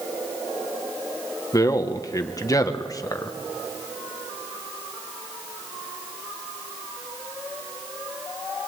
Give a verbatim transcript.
They all came together, sir.